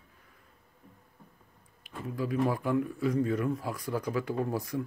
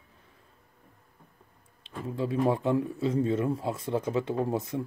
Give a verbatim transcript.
Burada bir markanı övmüyorum. Haksız rekabet olmasın.